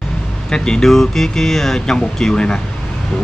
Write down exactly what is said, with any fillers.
Các chị đưa cái cái trong một chiều này nè